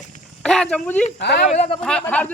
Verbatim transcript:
જંબુજી હા